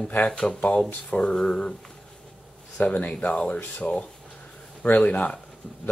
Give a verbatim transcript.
pack of bulbs for seven, eight dollars, so really not